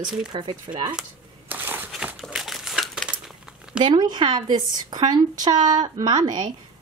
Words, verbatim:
This would be perfect for that. Then we have this Cruncha Mame.